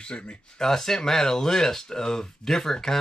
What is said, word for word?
sent me. I sent Matt a list of different kinds